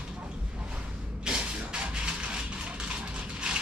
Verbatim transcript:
(no speech)